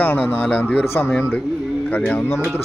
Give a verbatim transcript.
ആണ് നാലാം തീയതി ഒരു സമയമുണ്ട് കഴിയാവുന്ന നമ്മൾ